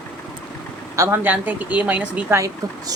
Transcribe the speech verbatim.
अब हम जानते हैं कि a माइनस बी का एक